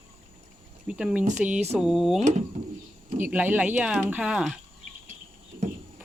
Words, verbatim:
วิตามินซีสูงอีกหลายๆอย่างค่ะ